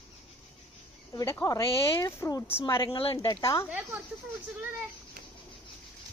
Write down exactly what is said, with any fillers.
ഇവിടെ കൊറേ ഫ്രൂട്ട്സ് മരങ്ങളുണ്ട് കേട്ടാ.